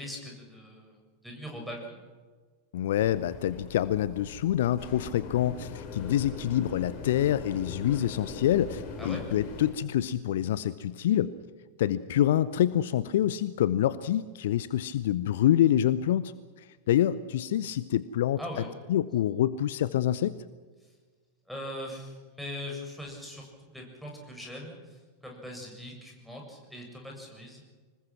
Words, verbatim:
risque de, de, de nuire au ballon. Ouais, bah t'as le bicarbonate de soude, hein, trop fréquent, qui déséquilibre la terre et les huiles essentielles, Ah et il ouais? peut être toxique aussi pour les insectes utiles. T'as les purins très concentrés aussi, comme l'ortie, qui risque aussi de brûler les jeunes plantes. D'ailleurs, tu sais si tes plantes Ah ouais? attirent ou repoussent certains insectes? Euh, mais je choisis surtout les plantes que j'aime, comme basilic, menthe et tomates cerises.